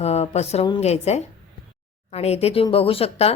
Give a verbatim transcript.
पसरवून घ्यायचं आहे. आणि इथे तुम्ही बघू शकता